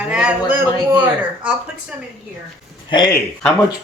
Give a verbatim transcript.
Add a little water. I'll put some in here. Hey, how much